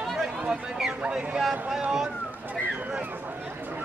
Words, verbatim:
Play on, play on.